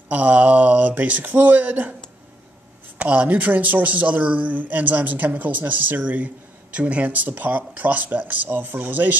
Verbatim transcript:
uh, basic fluid, uh, nutrient sources, other enzymes and chemicals necessary to enhance the po prospects of fertilization.